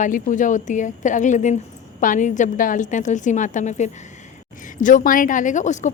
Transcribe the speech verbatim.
काली पूजा होती है, फिर अगले दिन पानी जब डालते हैं तुलसी माता में, फिर जो पानी डालेगा उसको